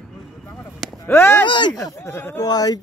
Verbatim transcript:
এই কয়